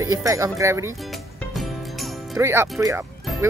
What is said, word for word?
The effect of gravity. Throw it up, throw it up.